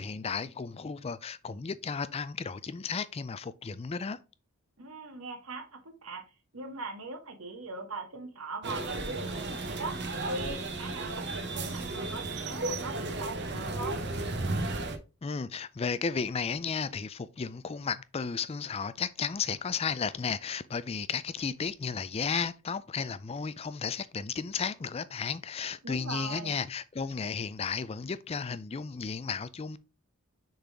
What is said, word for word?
hiện đại cùng khu và cũng giúp cho tăng cái độ chính xác khi mà phục dựng nó đó. Ừm, nghe khá là phức tạp, nhưng mà nếu mà chỉ dựa vào xương sọ và đó thì khả năng phục dựng nó sẽ được nó được sai được thôi. Ừm, về cái việc này á nha, thì phục dựng khuôn mặt từ xương sọ chắc chắn sẽ có sai lệch nè, bởi vì các cái chi tiết như là da, tóc hay là môi không thể xác định chính xác được á bạn. Đúng Tuy nhiên á rồi. nha, công nghệ hiện đại vẫn giúp cho hình dung diện mạo chung